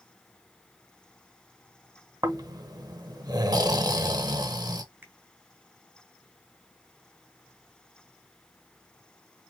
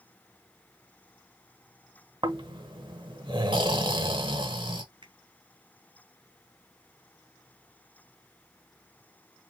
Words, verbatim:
(no speech)